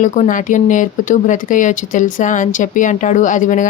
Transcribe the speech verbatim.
నాట్యం నేర్పుతూ బ్రతికేయొచ్చు తెలుసా అని చెప్పి అంటాడు. అది వినగానే